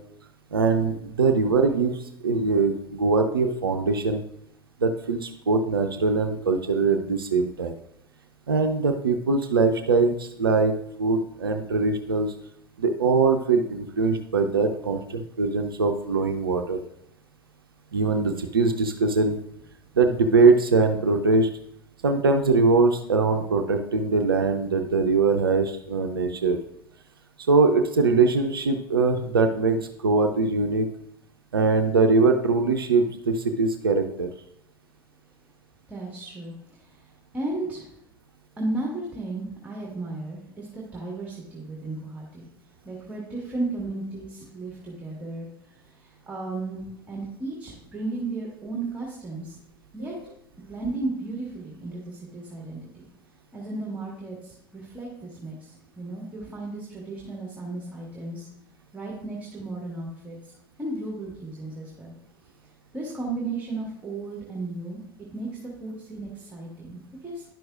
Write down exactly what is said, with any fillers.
And the river gives a Go- Guwahati a foundation that feels both natural and cultural at the same time. And the people's lifestyles, like food and traditionals, they all feel influenced by that constant presence of flowing water. Even the city's discussion, the debates and protests sometimes revolves around protecting the land that the river has uh, nature. So it's a relationship uh, that makes Guwahati unique, and the river truly shapes the city's character. That's true. And another thing I admire is the diversity within Guwahati, like where different communities live together, um, and each bringing their own customs, yet blending beautifully into the city's identity. As in the markets reflect this mix, you know, you find these traditional Assamese items right next to modern outfits and global cuisines as well. This combination of old and new, it makes the food scene exciting because